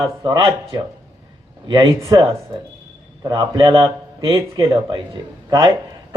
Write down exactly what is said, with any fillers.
स्वराज्य यायचं असेल तर आपल्याला तेच केलं पाहिजे. काय